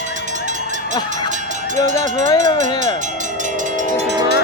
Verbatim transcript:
Yo, that's right over here.